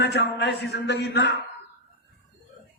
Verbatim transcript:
चाहूंगा ऐसी जिंदगी ना